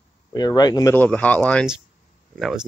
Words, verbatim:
We are right in the middle of the hotlines, and that was